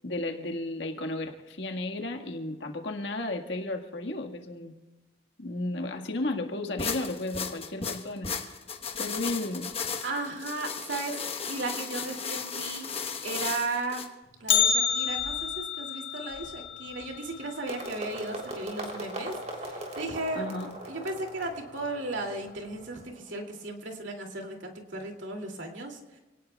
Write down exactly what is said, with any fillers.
de la, de la iconografía negra y tampoco nada de Tailored for You, que es un, un así nomás lo puede usar ella o lo puede usar cualquier persona. También... Ajá, ¿sabes? Y la que yo repetí era la de Shakira. No sé si es que has visto la de Shakira. Yo ni siquiera sabía que había ido hasta que vi los memes. Dije, ajá. Yo pensé que era tipo la de inteligencia artificial que siempre suelen hacer de Katy Perry todos los años.